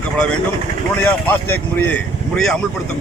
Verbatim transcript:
வேண்டும். உடனடியாக ஃபாஸ்டேக் முறையை முறையை அமல்படுத்த